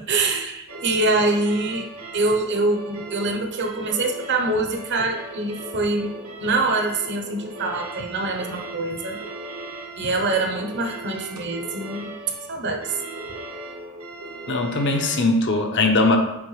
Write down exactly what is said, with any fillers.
E aí eu, eu, eu lembro que eu comecei a escutar música e foi na hora, assim, eu senti falta e não é a mesma coisa. E ela era muito marcante mesmo. Saudades. Não, também sinto ainda uma